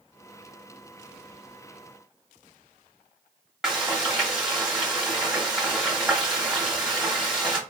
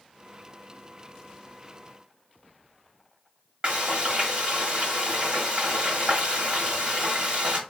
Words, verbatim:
(no speech)